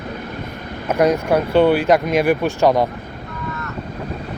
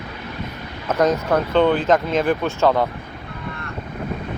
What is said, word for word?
A koniec końców i tak mnie wypuszczono.